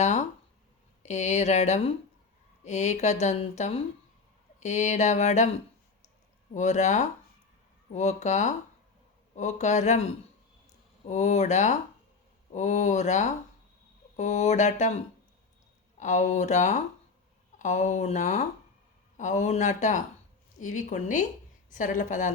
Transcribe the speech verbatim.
ఏరడం, ఏకదంతం, ఏడవడం. ఒర, ఒక, ఒకరం. ఓడ, ఓర, ఓడటం. ఔర, ఔన, ఔనట. ఇవి కొన్ని సరళ పదాలు.